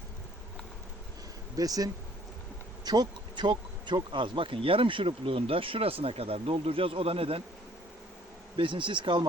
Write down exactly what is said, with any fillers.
Besin çok çok çok az. Bakın yarım şurupluğunda şurasına kadar dolduracağız. O da neden? Besinsiz kalmasın.